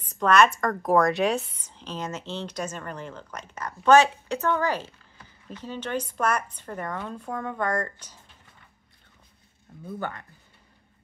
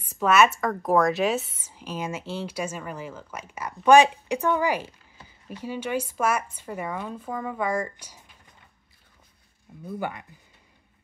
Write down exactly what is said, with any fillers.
splats are gorgeous, and the ink doesn't really look like that, but it's all right. We can enjoy splats for their own form of art and move on.